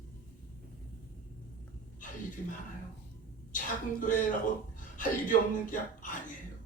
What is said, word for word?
할 일이 많아요. 작은 교회라고 할 일이 없는 게 아니에요.